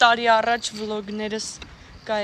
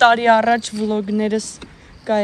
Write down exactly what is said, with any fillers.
տարի առաջ վլոգներս